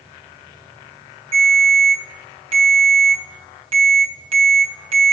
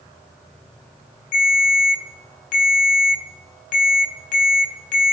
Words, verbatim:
(no speech)